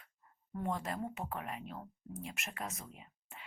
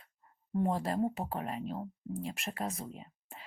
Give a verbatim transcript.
młodemu pokoleniu nie przekazuje.